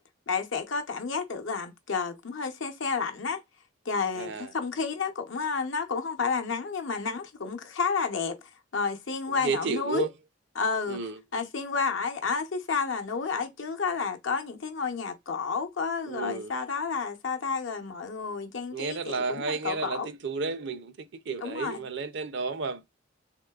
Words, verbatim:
Bạn sẽ có cảm giác được là trời cũng hơi se se lạnh á, trời cái À. không khí nó cũng, ơ, nó cũng hông phải là nắng nhưng mà nắng thì cũng khá là đẹp, rồi xuyên qua Dễ ngọn chịu, đúng núi không? ừ, Ừm. ờ, xuyên qua ở ở phía sau là núi, ở trước á là có những cái ngôi nhà cổ, có rồi Ừm. sau đó là, sao ta, rồi mọi người trang Nghe trí, rất kiểu, là cũng hơi hay, cổ nghe rất là cổ. thích thú đấy, mình cũng thích cái kiểu Đúng đấy, rồi. mà lên trên đó mà